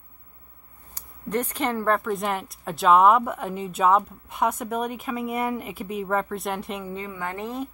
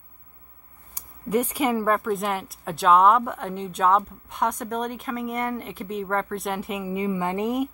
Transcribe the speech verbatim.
This can represent a job, a new job possibility coming in. It could be representing new money